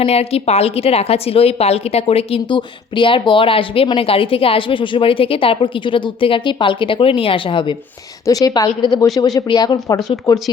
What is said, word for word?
এখানে আর কি পালকিটা রাখা ছিল, এই পালকিটা করে কিন্তু প্রিয়ার বর আসবে, মানে গাড়ি থেকে আসবে শ্বশুরবাড়ি থেকে, তারপর কিছুটা দূর থেকে আর কি পালকিটা করে নিয়ে আসা হবে। তো সেই পালকিটাতে বসে বসে প্রিয়া এখন ফটোশ্যুট করছিল।